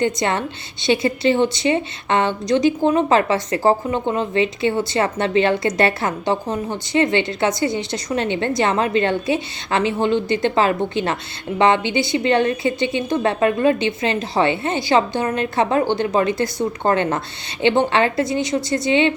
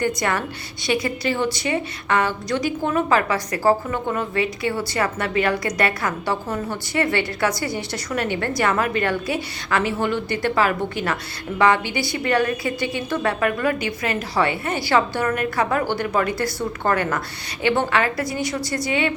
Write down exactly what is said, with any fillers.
চান সেক্ষেত্রে হচ্ছে যদি কোনো পারপাসে কখনো কোনো ভেটকে হচ্ছে আপনার বিড়ালকে দেখান তখন হচ্ছে ভেটের কাছে জিনিসটা শুনে নেবেন যে আমার বিড়ালকে আমি হলুদ দিতে পারবো কি না। বা বিদেশি বিড়ালের ক্ষেত্রে কিন্তু ব্যাপারগুলো ডিফারেন্ট হয়, হ্যাঁ, সব ধরনের খাবার ওদের বডিতে স্যুট করে না। এবং আরেকটা জিনিস হচ্ছে যে